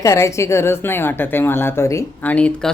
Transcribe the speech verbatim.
करायची गरज नाही वाटत आहे मला तरी. आणि इतका